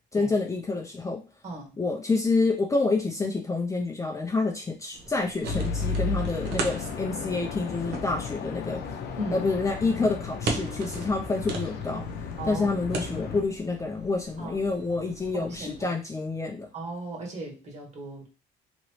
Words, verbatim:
真正的医科的时候，哦，我其实我跟我一起申请同一间学校的人，他的前在学成绩跟他的那个 M C A T 就是大学的那个、嗯、呃不是那医科的考试，其实他分数比我高。但是他们录取我，不录取那个人，为什么？哦、因为我已经有实战经验了。哦，而且比较多